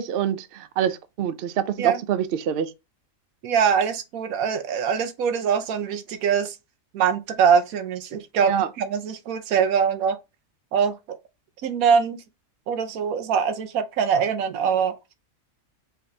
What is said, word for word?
und alles gut. Ich glaube, das ist auch Ja. super wichtig für mich. Ja, alles gut. Al äh, alles gut ist auch so 'n wichtiges Mantra für mich. Ich glaube, das Ja. kann man sich gut selber und auch auch Kindern oder so sa also, ich habe keine eigenen, aber